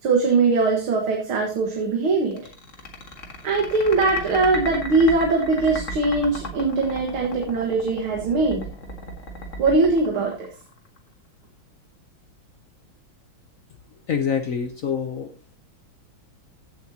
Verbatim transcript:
Social media also affects our social behavior. I think that uh, that these are the biggest change internet and technology has made. What do you think about this? Exactly. So